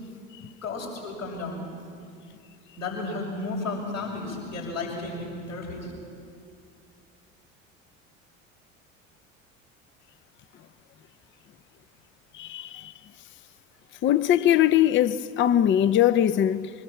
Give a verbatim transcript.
costs will come down. That will help more families get life-changing therapies. Food security is a major reason